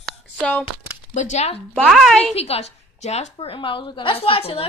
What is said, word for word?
So, but Jasper, bye. Jasper and Miles are gonna. That's why I